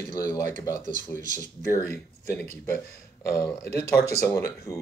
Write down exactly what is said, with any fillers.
particularly like about this flute. It's just very finicky. But uh, I did talk to someone who